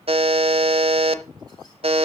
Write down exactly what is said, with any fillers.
(no speech)